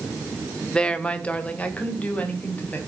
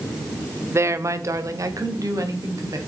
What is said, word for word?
There, my darling, I couldn't do anything to fix